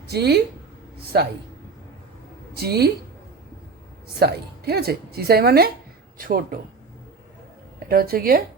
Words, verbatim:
চি সাই, চি সাই, ঠিক আছে? চিসাই মানে ছোট, এটা হচ্ছে গিয়ে